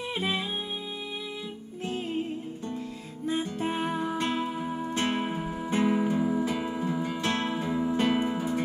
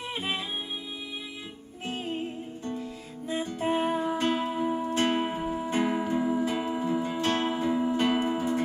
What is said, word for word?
(no speech)